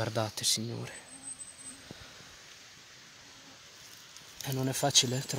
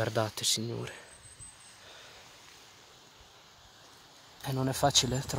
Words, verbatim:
Guardate signore, e non è facile trovare